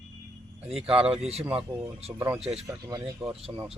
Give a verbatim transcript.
అది కాలువ తీసి మాకు శుభ్రం చేసి పెట్టమని కోరుతున్నాం సార్.